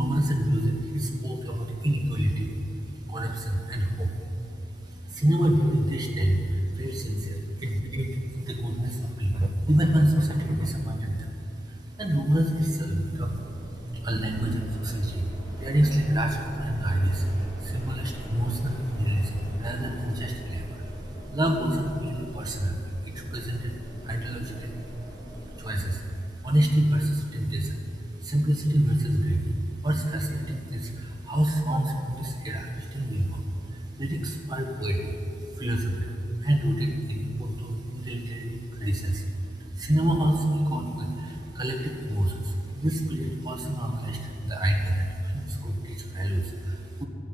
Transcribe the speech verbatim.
Thomas Edison spoke about inequality, corruption, and hope. Cinema during this time felt sincere. It believed in the goodness of people, even when society disappointed them. And Romance itself took a language of society, various like Rajput and Nardis symbolized emotional realism rather than just glamour. Love wasn't merely personal, it represented ideological choices, honesty versus temptation, simplicity versus greed. What's fascinating is how songs from this era still live on. Lyrics are poetic, philosophical, and rooted in utilitarian traditions. Cinema also echoed with collective emotions. This period also normalized the idea that films could teach values